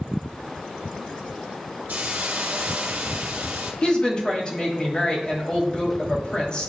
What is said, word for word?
He's been trying to make me marry an old goat of a prince